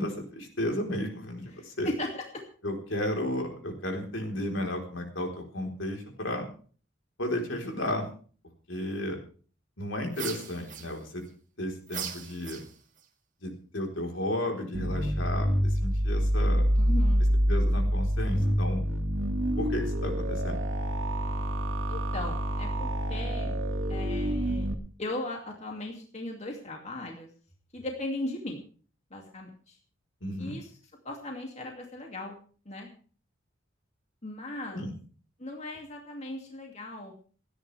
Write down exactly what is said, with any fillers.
Essa tristeza mesmo vindo de você. Eu quero eu quero entender melhor como é que está o teu contexto para poder te ajudar, porque não é interessante, né, você ter esse tempo de de ter o teu hobby, de relaxar e sentir essa Uhum. esse peso na consciência. Então, por que que isso está acontecendo? Então, é porque, eh, eu a atualmente tenho dois trabalhos que dependem de mim, basicamente. E Uhum. isso supostamente era para ser legal, né. Mas Sim. não é exatamente legal,